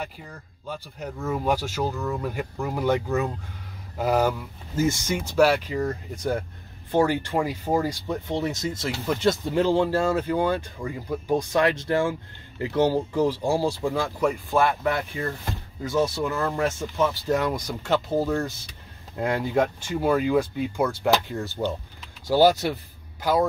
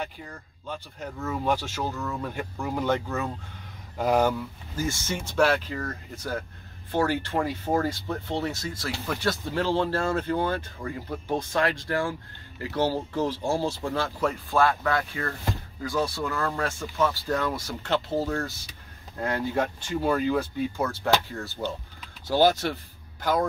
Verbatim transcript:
Back here, lots of headroom, lots of shoulder room and hip room and leg room. Um, these seats back here, it's a forty twenty forty split folding seat, so you can put just the middle one down if you want, or you can put both sides down. It go, goes almost but not quite flat back here. There's also an armrest that pops down with some cup holders, and you got two more U S B ports back here as well. So lots of power